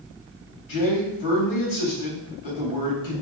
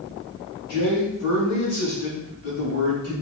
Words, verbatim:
Jay firmly insisted that the word